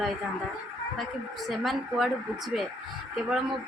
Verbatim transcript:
ରହିଥାନ୍ତା ବାକି ସେମାନେ କୁଆଡ଼ୁ ବୁଝିବେ କେବଳ ମୋ